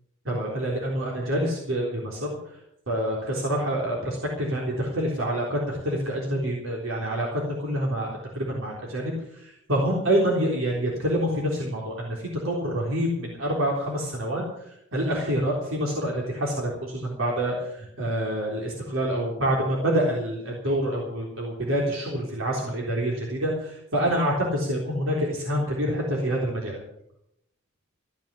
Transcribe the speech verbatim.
تمام، هلأ لأنه أنا جالس ب بمصر، فكصراحة perspective عندي تختلف، فعلاقات تختلف كأجنبي، ب يعني علاقاتنا كلها مع تقريبًا مع الأجانب، فهم أيضًا ي يعني يتكلموا في نفس الموضوع، أن في تطور رهيب من أربع خمس سنوات الأخيرة في مصر التي حصلت خصوصًا بعد آآ الاستقلال، أو بعد ما بدأ ال الدور أو أو بداية الشغل في العاصمة الإدارية الجديدة، فأنا أعتقد سيكون هناك إسهام كبير حتى في هذا المجال.